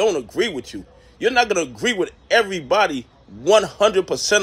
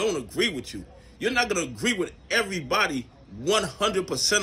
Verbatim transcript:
don't agree with you. You're not going to agree with everybody one hundred percent